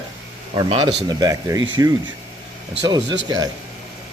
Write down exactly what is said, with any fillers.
Armadas in the back there. He's huge. And so is this guy.